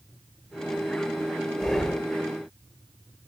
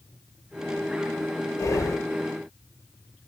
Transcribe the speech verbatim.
(no speech)